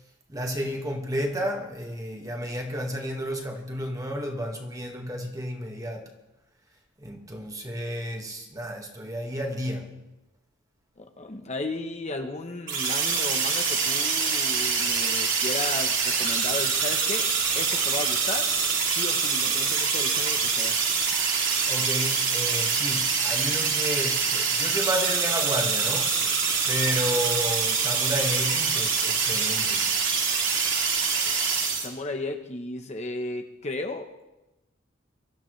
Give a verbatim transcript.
la serie completa eh, y a medida que van saliendo los capítulos nuevos los van subiendo casi que de inmediato. Entonces, nada, estoy ahí al día. ¿Hay algún anime o manga que tú me quieras recomendar? ¿Sabes qué? Este te va a gustar, sí o sí, independientemente del género que sea. Ok, eh, sí, hay uno que... Yo soy más de vieja guardia, ¿no? Pero Samurai X es excelente. Samurai X, eh, creo